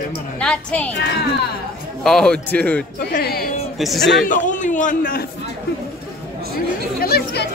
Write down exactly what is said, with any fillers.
Not tame. Oh, dude. Okay. This is and it. I'm the only one. Uh, it looks good.